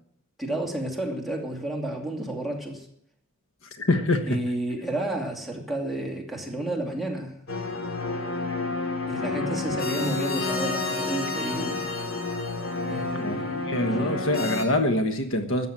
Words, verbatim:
tirados en el suelo, literal, como si fueran vagabundos o borrachos. Y era cerca de casi la una de la mañana. Y la gente se seguía moviendo a esa hora, o sea, era increíble. Eh, Bien, ¿no? O sea, agradable la visita entonces